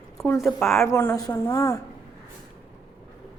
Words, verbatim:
খুলতে পারবো না সোনা।